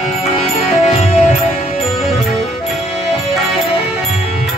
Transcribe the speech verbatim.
(no speech)